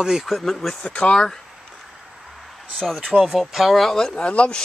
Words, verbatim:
the equipment with the car. Saw the twelve volt power outlet, and I love